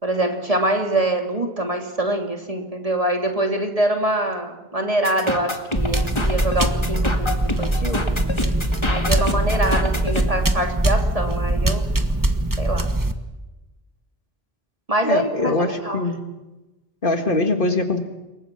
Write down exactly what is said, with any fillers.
Por exemplo, tinha mais é, luta, mais sangue, assim, entendeu? Aí depois eles deram uma maneirada, eu acho que eles iam jogar um pouquinho infantil. Aí deu uma maneirada, assim, nessa parte de ação. Aí eu, sei lá. Mas é, é eu acho que eu acho que foi a mesma coisa que aconteceu.